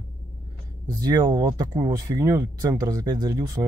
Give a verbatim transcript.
сделал вот такую вот фигню, центр опять зарядился.